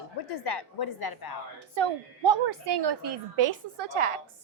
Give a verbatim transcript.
What does that, what is that about? So what we're seeing with these baseless attacks